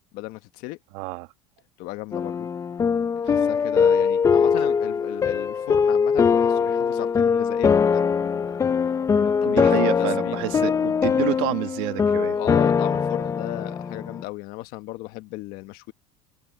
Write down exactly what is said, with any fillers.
بدل ما تتسلق اه. تبقى جامده برضو. تحسها كده يعني. عامه ال- ال- ال- الفرن عامه بحسه بيحافظ على القيمه الغذائيه اكتر من دي الطبيخ حقيقة فعلا، والتسمين بحس وكده. وبتديله طعم الزيادة كمان. اه طعم الفرن ده حاجه جامده قوي يعني. انا مثلا برضو بحب المشوي